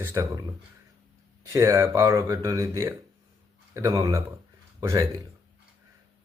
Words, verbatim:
চেষ্টা করলো, সে power of attorney দিয়ে এটা মামলা বসাই দিল।